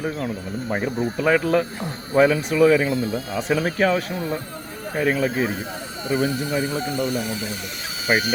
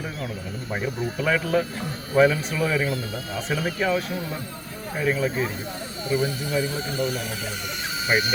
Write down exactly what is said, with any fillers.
കാണുന്നത് ഭയങ്കര ബ്രൂട്ടലായിട്ടുള്ള വയലൻസുള്ള കാര്യങ്ങളൊന്നുമില്ല. ആ സിനിമയ്ക്ക് ആവശ്യമുള്ള കാര്യങ്ങളൊക്കെ ആയിരിക്കും. റിവെഞ്ചും കാര്യങ്ങളൊക്കെ ഉണ്ടാവില്ല അങ്ങോട്ടും ഇങ്ങോട്ടും. ഫൈറ്റിൻ്റെ